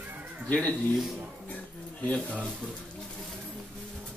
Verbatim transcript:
ਜਿਹੜੇ ਜੀਵ हे अकाल पुरख